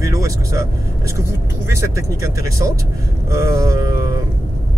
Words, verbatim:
vélo, est-ce que ça, est-ce que vous trouvez cette technique intéressante? euh,